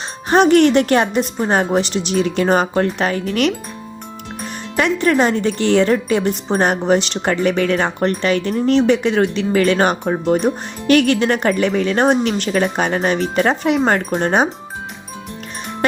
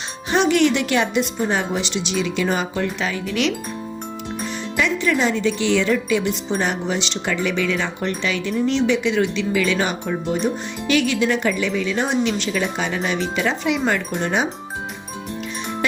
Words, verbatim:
ಹಾಗೆ ಇದಕ್ಕೆ ಅರ್ಧ ಸ್ಪೂನ್ ಆಗುವಷ್ಟು ಜೀರಿಗೆನೂ ಹಾಕೊಳ್ತಾ ಇದ್ದೀನಿ. ನಂತರ ನಾನು ಇದಕ್ಕೆ ಎರಡು ಟೇಬಲ್ ಸ್ಪೂನ್ ಆಗುವಷ್ಟು ಕಡಲೆಬೇಳೆನ ಹಾಕೊಳ್ತಾ ಇದ್ದೀನಿ. ನೀವು ಬೇಕಾದರೆ ಉದ್ದಿನ ಬೇಳೆನೂ ಹಾಕೊಳ್ಬೋದು. ಈಗ ಇದನ್ನು ಕಡಲೆಬೇಳೆನ ಒಂದು ನಿಮಿಷಗಳ ಕಾಲ ನಾವು ಈ ಥರ ಫ್ರೈ ಮಾಡ್ಕೊಳ್ಳೋಣ.